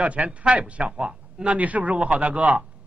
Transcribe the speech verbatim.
要钱太不像话了。那你是不是我好大哥？